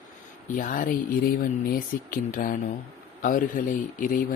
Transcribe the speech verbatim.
யாரை இறைவன் நேசிக்கின்றானோ அவர்களை இறைவன்